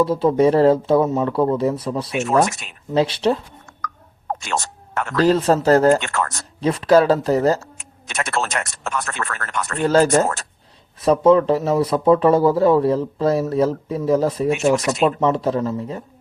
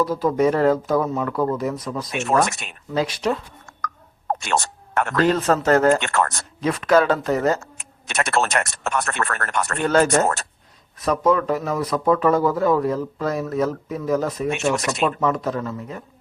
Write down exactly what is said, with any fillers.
ಅಥವಾ ಬೇರೆ ಹೆಲ್ಪ್ ತಗೊಂಡು ಮಾಡ್ಕೋಬಹುದು, ಏನು ಸಮಸ್ಯೆ ಇಲ್ಲ. ನೆಕ್ಸ್ಟ್ ಡೀಲ್ಸ್ ಅಂತ ಇದೆ, ಗಿಫ್ಟ್ ಕಾರ್ಡ್ ಅಂತ ಇದೆ, ಇಲ್ಲ ಇದೆ ಸಪೋರ್ಟ್. ನಾವು ಸಪೋರ್ಟ್ ಒಳಗೆ ಹೋದ್ರೆ ಅವ್ರು ಹೆಲ್ಪ್ ಲೈನ್ ಹೆಲ್ಪ್ ಇಂದ ಎಲ್ಲ ಸಿಗುತ್ತೆ, ಅವ್ರು ಸಪೋರ್ಟ್ ಮಾಡ್ತಾರೆ ನಮಗೆ.